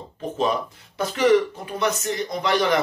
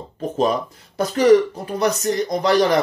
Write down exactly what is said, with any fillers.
Pourquoi? Parce que quand on va serrer, on va aller dans la